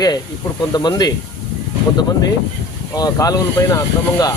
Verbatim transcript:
ఇప్పుడు కొంతమంది కొంతమంది కాలువల పైన అక్రమంగా